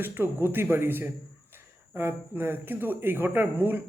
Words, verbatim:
যথেষ্ট গতি বাড়িয়েছে। কিন্তু এই ঘটনার মূল